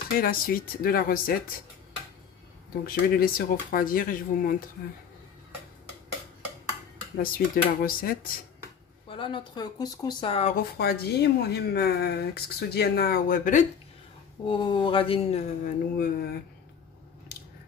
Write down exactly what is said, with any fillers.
créer la suite de la recette. Donc je vais le laisser refroidir et je vous montre la suite de la recette. Voilà, notre couscous a refroidi. المهم الكسكسو ديالنا هو برد وغادي